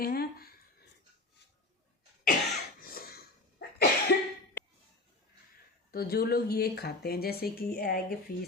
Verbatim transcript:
हैं। तो जो लोग ये खाते हैं जैसे कि एग फिश